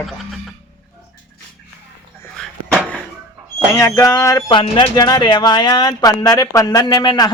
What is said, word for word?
અહીંયા આગળ પંદર જણા રહેવા આવ્યા, પંદરે પંદર ને મેં